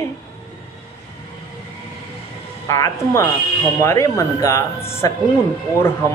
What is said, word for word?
आत्मा हमारे मन का सुकून और हम